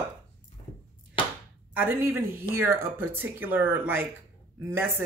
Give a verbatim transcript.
I didn't even hear a particular like message